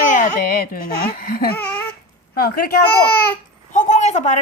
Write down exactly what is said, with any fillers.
해야 돼, 도윤아. 어, 그렇게 하고 허공에서 발을